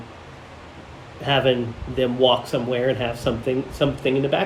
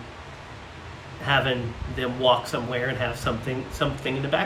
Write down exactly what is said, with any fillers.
having them walk somewhere and have something something in the back